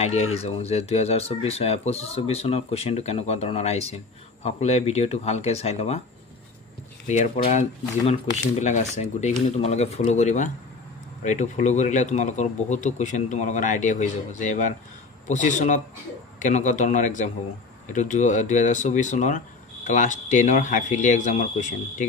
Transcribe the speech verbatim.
idea আহি যাব যে দুই হাজাৰ চৌব্বিছ পঁচিছ চৌব্বিছ চনৰ কোৱেশ্চনটো কেনেকুৱা ধৰণৰ আহিছিল সকলোৱে ভিডিঅ'টো ভালকৈ চাই ল'বা ইয়াৰ পৰা যিমান কোৱেশ্চনবিলাক আছে গোটেইখিনি তোমালোকে ফলো কৰিবা আৰু এইটো ফলো কৰিলে তোমালোকৰ বহুতো কোৱেশ্চন তোমালোকৰ আইডিয়া হৈ যাব যে এবাৰ পঁচিছ চনত কেনেকুৱা ধৰণৰ এক্সাম হ'ব এইটো দুই হাজাৰ চৌব্বিছ চনৰ ক্লাছ টেনৰ হাফ ইয়াৰলি এক্সামৰ কোৱেশ্চন ঠিক